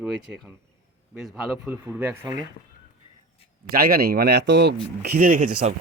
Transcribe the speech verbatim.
রয়েছে এখন, বেশ ভালো ফুল ফুটবে একসঙ্গে, জায়গা নেই মানে এত ঘিরে রেখেছে সব